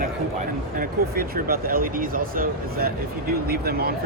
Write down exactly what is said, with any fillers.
Cool item. And a cool feature about the L E Ds also is that if you do leave them on for